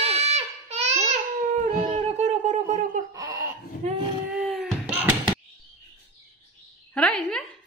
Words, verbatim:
रुको रुको रुको रुको हरा इसने